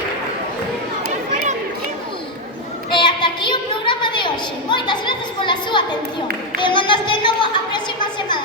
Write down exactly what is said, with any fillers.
E ata aquí o programa de hoxe. Moitas grazas pola súa atención. Vémonos de novo a próxima semana.